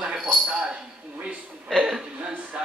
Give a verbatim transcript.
Repostagem com esse componente de